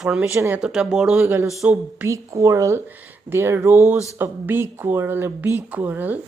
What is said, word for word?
formation এতটা বড় হয়ে গেল, so big coral, there rose of big coral, big coral